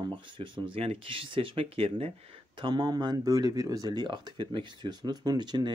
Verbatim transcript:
kullanmak istiyorsunuz. Yani kişi seçmek yerine tamamen böyle bir özelliği aktif etmek istiyorsunuz. Bunun için ne